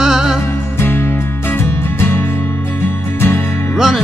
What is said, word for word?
running